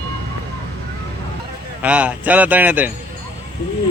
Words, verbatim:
હા ચાલો ત્રણે ત્રણ